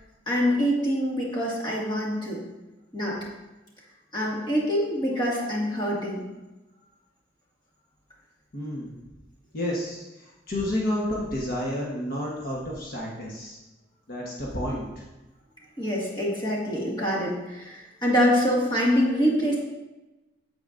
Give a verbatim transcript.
I'm eating because I want to, not I'm eating because I'm hurting. Hmm. Yes, choosing out of desire, not out of sadness. That's the point. Yes, exactly, you got it. And also finding replace